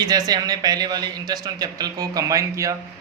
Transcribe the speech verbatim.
जैसे हमने पहले वाले इंटरेस्ट ऑन कैपिटल को कंबाइन किया